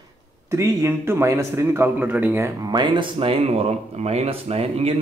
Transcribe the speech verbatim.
three into minus த்ரீன்னு calculator அடிங்க minus nine வரும் மைனஸ் நைன் இங்கே